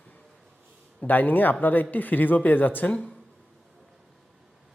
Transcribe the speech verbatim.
ডাইনিংয়ে আপনারা একটি ফ্রিজও পেয়ে যাচ্ছেন।